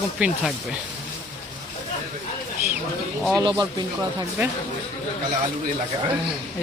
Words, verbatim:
Print থাকবে, all over print করা থাকবে।